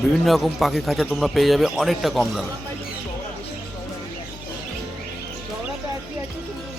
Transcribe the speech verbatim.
বিভিন্ন রকম পাখি খাঁচা তোমরা পেয়ে যাবে অনেকটা কম দামে।